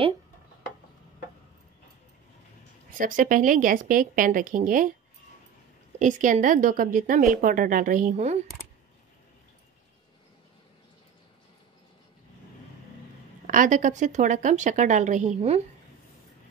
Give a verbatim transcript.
सबसे पहले गैस पे एक पैन रखेंगे। इसके अंदर दो कप जितना मिल्क पाउडर डाल रही हूँ। आधा कप से थोड़ा कम शक्कर डाल रही हूँ।